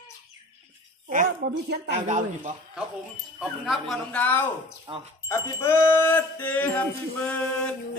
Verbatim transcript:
โอ้มาดูเขียนตามดาวจริงป่ะครับผมขอบคุณครับพ่อน้องดาว Happy birthday Happy birthday